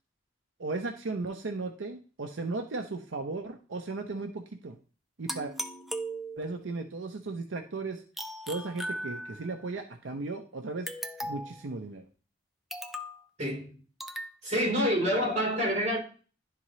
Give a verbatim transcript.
o esa acción no se note, o se note a su favor, o se note muy poquito. Y para eso tiene todos estos distractores, toda esa gente que, que sí le apoya, a cambio, otra vez, muchísimo dinero. Sí. Sí, no, y luego aparte agregan